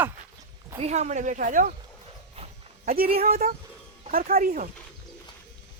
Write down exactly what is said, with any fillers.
રીહામણે બેઠા જો હજી રીહાવ તો ખરખા રીહાવ